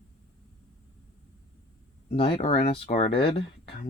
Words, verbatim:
Knight or unescorted. Come